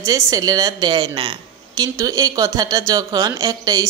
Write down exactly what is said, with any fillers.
যে ছেলেরা দেয় না, কিন্তু এই কথাটা যখন একটা